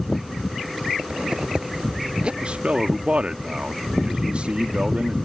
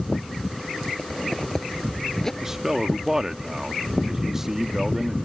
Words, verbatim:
This fellow who bought it now, as you see, Belden